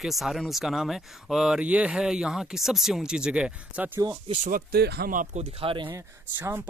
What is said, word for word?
के सारन उसका नाम है, और ये है यहाँ की सबसे ऊंची जगह। साथियों, इस वक्त हम आपको दिखा रहे हैं शाम